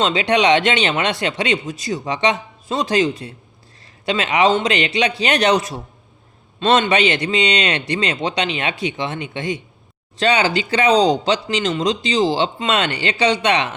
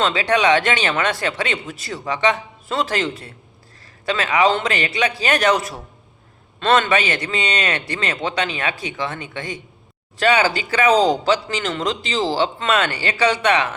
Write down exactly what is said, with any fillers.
માં બેઠેલા અજાણ્યા માણસે ફરી પૂછ્યું, કાકા શું થયું છે? તમે આ ઉંમરે એકલા ક્યાં જાઓ છો? મોહનભાઈએ ધીમે ધીમે પોતાની આખી કહાની કહી. ચાર દીકરાઓ, પત્નીનું મૃત્યુ, અપમાન, એકલતા